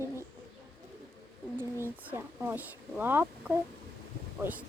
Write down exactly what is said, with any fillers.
Дивіться, ось лапки, ось